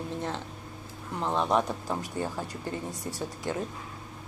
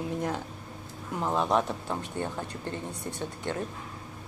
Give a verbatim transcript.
У меня маловато, потому что я хочу перенести все-таки рыб